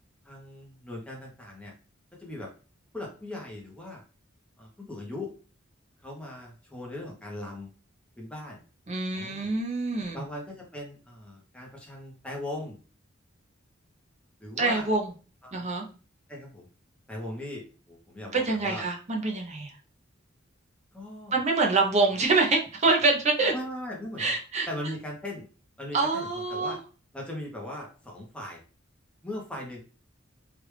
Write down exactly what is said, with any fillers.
ทางหน่วยงานต่างๆเนี่ยก็จะมีแบบผู้หลักผู้ใหญ่หรือว่าเอ่อผู้สูงอายุเขามาโชว์ในเรื่องของการรำพื้นบ้านอือมบางวันก็จะเป็นเอ่อการประชันแตรวงหรือว่าแตรวงอ่าอะฮะใช่ครับผมแตรวงนี่โอ้โฮผมอยากเป็นยังไงบอกเลยว่าคะมันเป็นยังไงอะก็มันไม่เหมือนรำวงใช่ไหมมันเป็น ไม่ๆๆไม่เหมือนแต่มันมีการเต้นมันมีอ๋การเต้นของคนแต่อว่าเราจะมีแบบว่าสองฝ่ายเมื่อฝ่ายหนึ่ง